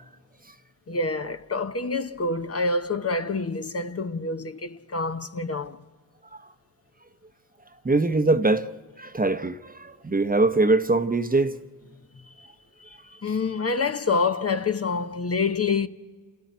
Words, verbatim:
Yeah, talking is good. I also try to listen to music, it calms me down. Music is the best therapy. Do you have a favorite song these days? Mm, I like soft, happy songs lately.